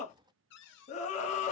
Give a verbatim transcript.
(no speech)